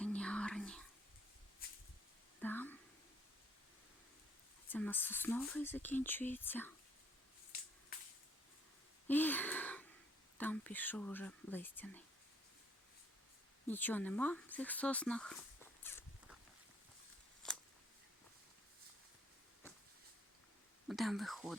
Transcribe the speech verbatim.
Гарні. Да. Це у нас сосновий закінчується. І там пішов уже листяний. Нічого нема в цих соснах. Будемо виходити.